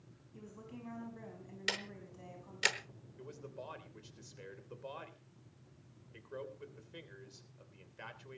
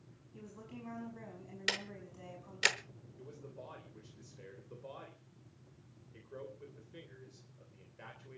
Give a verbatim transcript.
He was looking round the room and remembering the day upon which it was the body which despaired of the body. It groped with the fingers of the infatuated